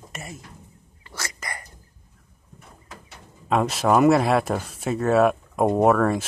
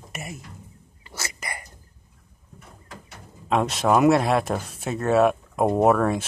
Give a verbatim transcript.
Day. Look at that. Um, so I'm going to have to figure out a watering